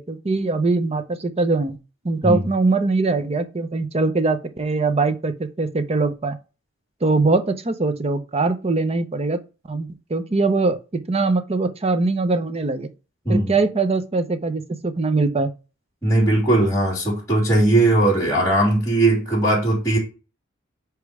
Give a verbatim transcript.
क्योंकि अभी माता पिता जो हैं उनका हम्म। उतना उम्र नहीं रह गया कि वो कहीं चल के जा सके या बाइक पर अच्छे से सेटल हो पाए। तो बहुत अच्छा सोच रहे हो, कार तो लेना ही पड़ेगा हम, क्योंकि अब इतना मतलब अच्छा अर्निंग अगर होने लगे फिर क्या हम्म। ही फायदा उस पैसे का जिससे सुख ना मिल पाए। नहीं बिल्कुल, हाँ सुख तो चाहिए और आराम की एक बात होती है।